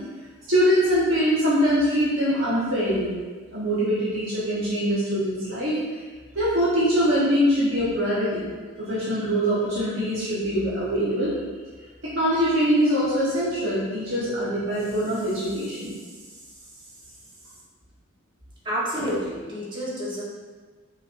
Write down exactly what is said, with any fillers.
Students and parents sometimes treat them unfairly. A motivated teacher can change a student's life. Therefore, teacher well-being should be a priority. Professional growth opportunities should be available. Technology training is also essential. Teachers are the backbone of education. Absolutely. Teachers deserve